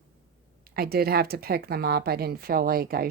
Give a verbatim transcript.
I did have to pick them up. I didn't feel like I